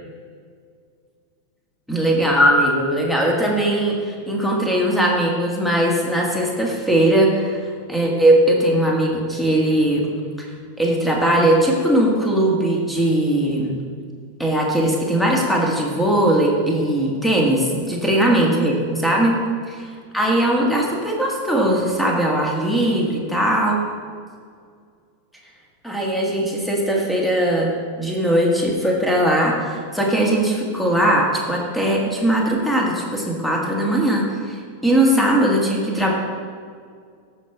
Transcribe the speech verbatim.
Legal, amigo, legal. Eu também encontrei uns amigos, mas na sexta-feira é, eu tenho um amigo que ele, ele trabalha tipo num clube de é, aqueles que tem várias quadras de vôlei e tênis, de treinamento mesmo, sabe? Aí é um lugar super gostoso, sabe? Ao ar livre e tal. Aí a gente, sexta-feira de noite, foi pra lá. Só que a gente ficou lá, tipo, até de madrugada, tipo assim, quatro da manhã. E no sábado eu tive que trabalhar.